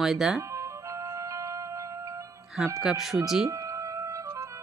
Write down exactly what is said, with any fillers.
ময়দা, half cup সুজি,